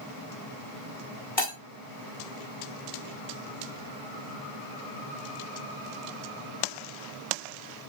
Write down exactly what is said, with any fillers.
(no speech)